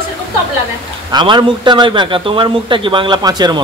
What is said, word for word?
আমার মুখটা নয় বাঁকা, তোমার মুখটা কি বাংলা পাঁচের মতো।